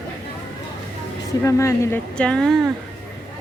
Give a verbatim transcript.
สิประมาณนี้แหละจ้า